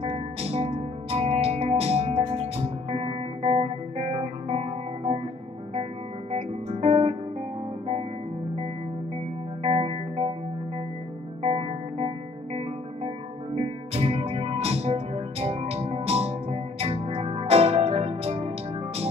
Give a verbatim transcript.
(no speech)